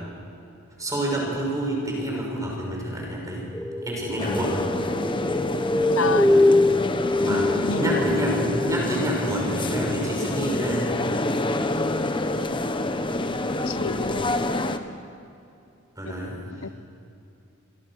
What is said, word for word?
Sôi động vui vui, tình em nó không hợp thì mới trở lại nhắc đấy. Em sẽ nghe nhạc buồn không? Rồi. Mà nhắc đến nhạc, nhắc đến nhạc buồn thì chị sẽ nghĩ là ở đấy.